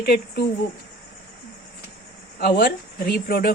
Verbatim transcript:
to our reproduction.